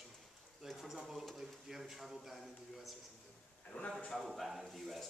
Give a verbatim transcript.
Like, for example, like, do you have a travel ban in the U S or something? I don't have a travel ban in the U S,